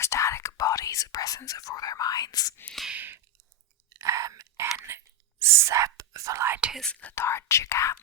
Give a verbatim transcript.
ecstatic bodies, presence for their minds. Um, encephalitis lethargica